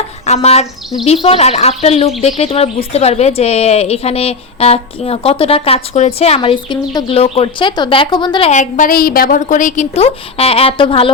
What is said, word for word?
আমার বিফোর আর after look দেখলে তোমরা বুঝতে পারবে যে এখানে কতটা কাজ করেছে। আমার স্কিন কিন্তু গ্লো করছে। তো দেখো বন্ধুরা, একবারেই ব্যবহার করেই কিন্তু এত ভালো